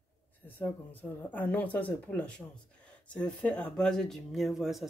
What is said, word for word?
C'est ça comme ça là. Ah non, ça c'est pour la chance. C'est fait à base du miel, voilà, ça